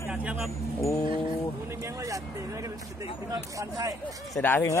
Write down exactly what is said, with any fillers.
อย่าเทียมครับโอ้ในเมียงเราอยากตีเลยก็ตีถึงกันใช่เสียดายถึง